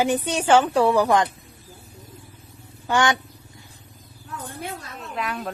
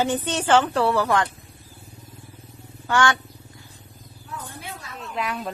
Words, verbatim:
อันนี้ซี่สองตัวบ่พอดพอดอีกรังบ่